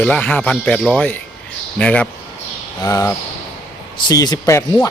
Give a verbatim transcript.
ละ ห้าพันแปดร้อย นะครับสี่สิบแปดงวด